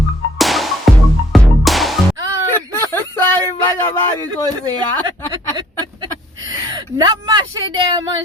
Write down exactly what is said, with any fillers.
Sorry, man, I'm going to say that. Not mash it there, man.